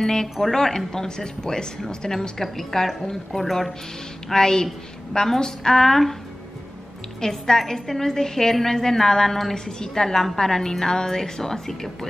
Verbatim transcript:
tiene color, entonces pues nos tenemos que aplicar un color ahí. Vamos a... Esta, este no es de gel, no es de nada, no necesita lámpara ni nada de eso, así que pues